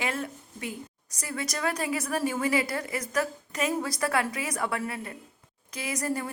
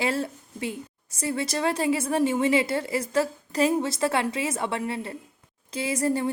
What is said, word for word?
L B. See, whichever thing is in the numerator is the thing which the country is abundant in. K is in numerator.